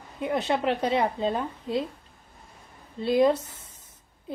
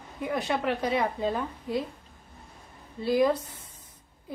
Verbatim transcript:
हे अशा प्रकारे आपल्याला हे लेयर्स